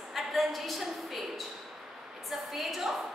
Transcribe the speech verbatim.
a transition phase. It's a phase of